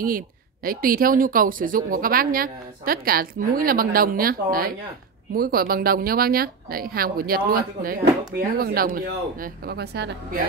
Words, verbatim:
nghìn. Đấy, tùy theo nhu cầu sử dụng của các bác nhá. Tất cả mũi là bằng đồng nhá. Đấy. Mũi của bằng đồng nha bác nhá. Đấy, hàng của Nhật luôn. Đấy, mũi bằng đồng này. Đấy, các bác quan sát này.